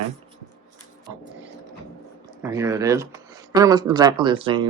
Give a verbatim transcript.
Oh, here it is. Pretty much exactly the same.